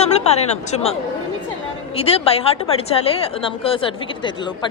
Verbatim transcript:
നമ്മൾ പറയണം ചുമ്മാ ഇത് ബൈ ഹാർട്ട് പഠിച്ചാലേ നമുക്ക് സർട്ടിഫിക്കറ്റ് തരുള്ളൂ.